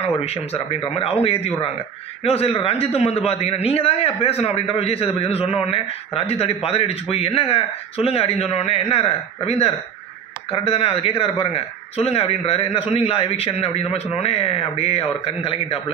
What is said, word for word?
ஒரு விஷயம் சார் அப்படின்ற மாதிரி அவங்க ஏற்றி விட்றாங்க. இன்னொரு சைடில் ரஞ்சித்தும் வந்து பார்த்தீங்கன்னா நீங்கள் தாங்க பேசணும் அப்படின்ற விஜய் சேதுபதி வந்து சொன்ன உடனே ரஞ்சித் அடி பதறி அடிச்சு போய் என்னங்க சொல்லுங்கள் அப்படின்னு சொன்ன உடனே என்ன ரவீந்தர் கரெக்டு தானே அதை கேட்குறாரு பாருங்க சொல்லுங்கள் அப்படின்றாரு. என்ன சொன்னீங்களா எவிக்ஷன் அப்படின்ற மாதிரி சொன்னோடனே அப்படியே அவர் கண் கலங்கிட்டாப்புல.